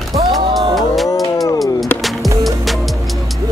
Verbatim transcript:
Oh!